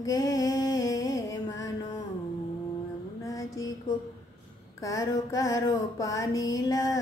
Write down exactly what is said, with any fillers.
गे मानो यमुना जी को कारो कारो पानी ला